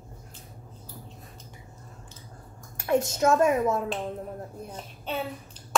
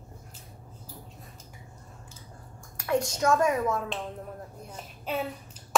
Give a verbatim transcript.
It's strawberry watermelon, the one that we have. And